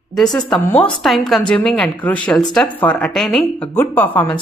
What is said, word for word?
This is the most time consuming and crucial step for attaining a good performance